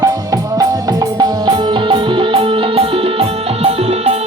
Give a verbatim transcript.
(no speech)